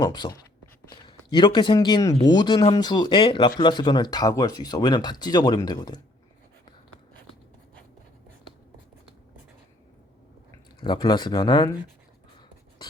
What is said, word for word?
없어. 이렇게 생긴 모든 함수의 라플라스 변화를 다 구할 수 있어. 왜냐면 다 찢어버리면 되거든. 라플라스 변환